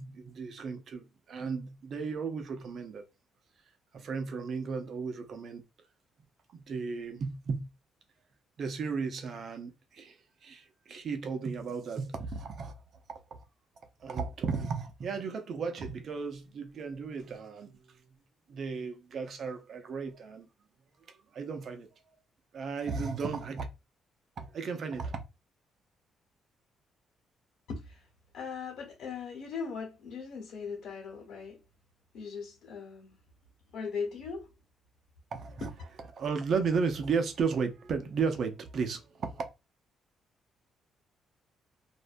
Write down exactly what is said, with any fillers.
It is going to, and they always recommend that. A friend from England always recommend the the series, and he told me about that. And told me, yeah, you have to watch it because you can do it, and the gags are, are great, and I don't find it. I don't. I, I can find it. Uh, but uh, you didn't what? You didn't say the title, right? You just um, or did you? Uh, let me let me just just wait. Just wait, please.